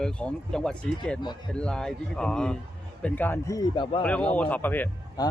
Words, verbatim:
ของจังหวัดศรีสะเกษหมดเป็นลายที่ก็จะมีเป็นการที่แบบว่าเรียกว่าโอท็อปป่ะพี่